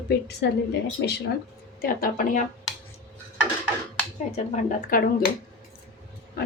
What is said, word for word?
पीठ झालेलं आहे मिश्रण, ते आता आपण या ह्याच्यात भांड्यात काढून घेऊ.